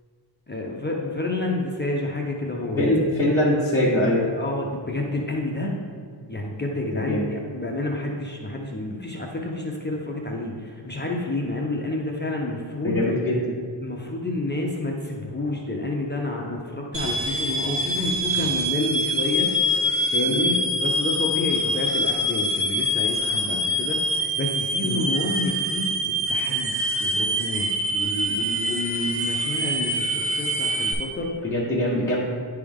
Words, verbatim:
آه، في- فيرلاند ساجا حاجه كده هوت. فين فينلاند ساجا، ايوه. اه بجد الانمي ده، يعني بجد يا جدعان، جميل. يعني بامانه ما حدش ما حدش مفيش على فكره، مفيش ناس كتير اتفرجت عليه. مش عارف ليه، مع ان الانمي ده فعلا ده المفروض جميل جدا. المفروض الناس ما تسيبهوش. ده الانمي ده انا انا اتفرجت على سيزون او سيزون اتنين كان ممل شويه، فاهمني؟ بس ده طبيعي، طبيعه الاحداث اللي لسه هيسخن بعد كده. بس سيزون واحد فيه التحريك والرسومات وال- وال- والمشاعر اللي في الشخصيه بتاعت البطل. بجد جامد جامد.